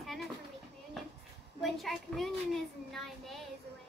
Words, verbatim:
tenth from the communion, which our communion is in nine days away.